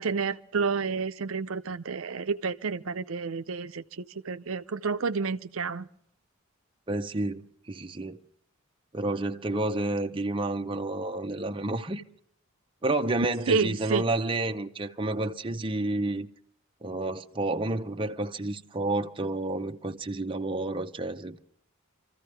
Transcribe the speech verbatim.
tenerlo è sempre importante ripetere, fare dei, dei esercizi perché purtroppo dimentichiamo. Beh sì, sì, sì, sì, però certe cose ti rimangono nella memoria. Però ovviamente sì, Sì, se non sì, l'alleni, cioè come qualsiasi uh, sport, come per qualsiasi sport o per qualsiasi lavoro, cioè se